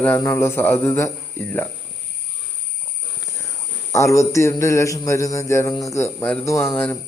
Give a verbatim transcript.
വരാനുള്ള സാധ്യത ഇല്ല. അറുപത്തിരണ്ട് ലക്ഷം വരുന്ന ജനങ്ങൾക്ക് മരുന്ന് വാങ്ങാനും